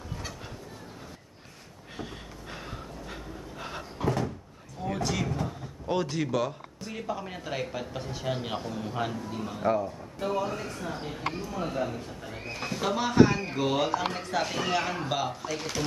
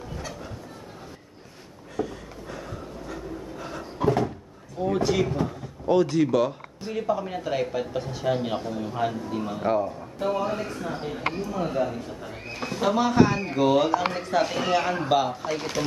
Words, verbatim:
O G ba? O G ba? Bili pa kami ng tripod, pasensyahan nyo na kung hand di mga. Oo. So, ang next natin ay yung mga gamit na talaga. So mga ka-anggol, ang next natin i-unbox ay ito